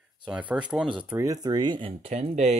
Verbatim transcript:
So my first one is a three to three in ten days.